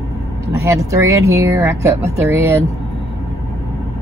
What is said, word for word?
And I had a thread here. I cut my thread.